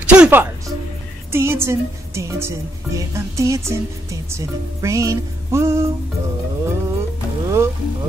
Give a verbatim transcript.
Chili fires! Dancing, dancing, yeah, I'm dancing, dancing in the rain. Woo! Oh, oh, oh.